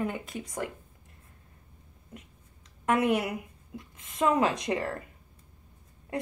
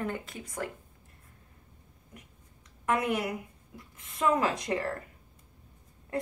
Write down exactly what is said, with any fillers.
And it keeps, like, I mean, so much hair.